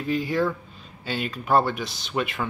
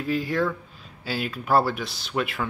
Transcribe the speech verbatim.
T V here, and you can probably just switch from